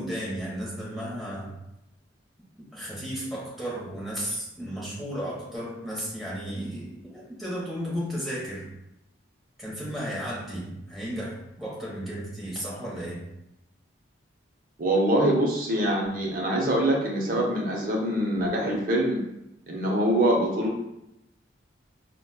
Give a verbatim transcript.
قدام، يعني ناس دمها خفيف اكتر، وناس مشهورة اكتر، ناس يعني تقدر تقول نجوم تذاكر. كان فيلم هيعدي هينجح باكتر من كده كتير، صح ولا ايه؟ والله بص، يعني انا عايز اقول لك ان سبب من اسباب نجاح الفيلم ان هو بطولة